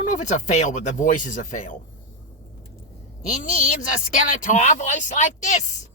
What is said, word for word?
don't know if it's a fail, but the voice is a fail. He needs a Skeletor voice like this.